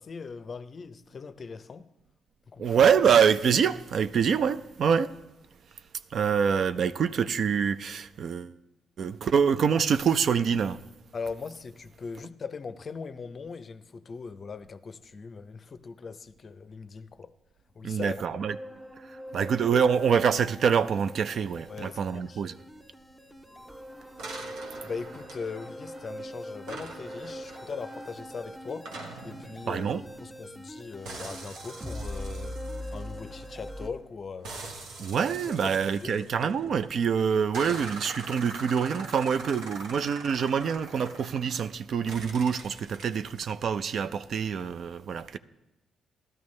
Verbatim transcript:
assez euh, varié et c'est très intéressant. Donc on pourra Ouais, bah avec plaisir, avec plaisir, ouais, ouais. ouais. Euh, bah écoute, tu, euh, euh, co- comment je te trouve sur LinkedIn? Alors moi, c'est tu peux juste taper mon prénom et mon nom et j'ai une photo, euh, voilà, avec un costume, une photo classique euh, LinkedIn quoi. Oui, ça. D'accord. Bah, bah écoute, ouais, on, on va faire ça tout à l'heure pendant le café, ouais, Ouais, ouais, ça pendant mon marche. pause. Bah écoute, euh, Olivier, c'était un échange vraiment très riche. Je suis content d'avoir partagé ça avec toi. Et puis, euh, je Pareillement. propose qu'on se dit euh, bah, à bientôt pour euh, un nouveau chit chat talk ou euh, Ouais, sur bah ca- l'actualité. carrément. Et puis euh, ouais, discutons de tout et de rien. Enfin moi, peu- moi je- j'aimerais bien qu'on approfondisse un petit peu au niveau du boulot. Je pense que t'as peut-être des trucs sympas aussi à apporter. Euh, voilà, peut-être